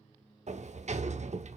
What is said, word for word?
(no speech)